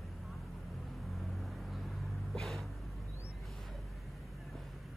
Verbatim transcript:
(no speech)